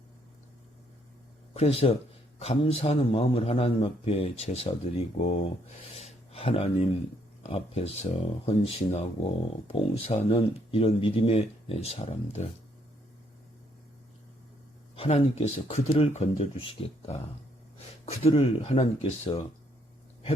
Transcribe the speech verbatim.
그래서 감사하는 마음을 하나님 앞에 제사드리고 하나님 앞에서 헌신하고 봉사하는 이런 믿음의 사람들, 하나님께서 그들을 건져주시겠다. 그들을 하나님께서